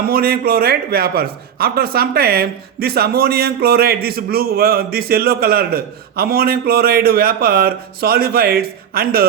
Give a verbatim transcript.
ammonium chloride vapors. After some time, this ammonium chloride, this blue, uh, this yellow colored ammonium chloride vapor solidifies and